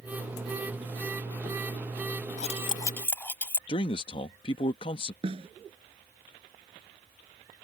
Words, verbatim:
During this talk, people were constantly